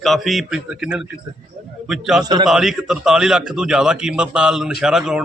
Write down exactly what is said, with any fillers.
ਕਾਫੀ ਕਿੰਨੇ ਕੋਈ ਚਾਰ ਤਰਤਾਲੀ ਤਰਤਾਲੀ ਲੱਖ ਤੋਂ ਜ਼ਿਆਦਾ ਕੀਮਤ ਨਾਲ ਨੌਸ਼ਹਿਰਾ ਗਰਾਊਂਡ